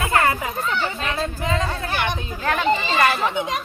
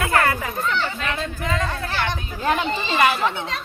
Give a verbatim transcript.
मॅडमचं